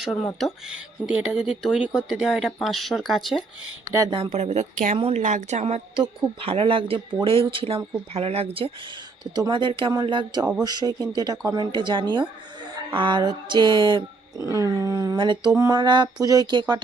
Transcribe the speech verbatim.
পাঁচশোর মতো, কিন্তু এটা যদি তৈরি করতে দেওয়া এটা পাঁচশোর কাছে এটার দাম পড়বে। তো কেমন লাগছে, আমার তো খুব ভালো লাগছে, পরেও ছিলাম খুব ভালো লাগছে। তো তোমাদের কেমন লাগছে অবশ্যই কিন্তু এটা কমেন্টে জানিও। আর হচ্ছে মানে তোমরা পুজোয় কে কটা